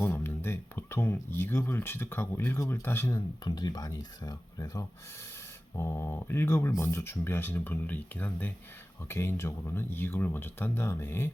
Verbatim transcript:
건 없는데 보통 이 급을 취득하고 일 급을 따시는 분들이 많이 있어요. 그래서 어, 일 급을 먼저 준비하시는 분들도 있긴 한데 어, 개인적으로는 이 급을 먼저 딴 다음에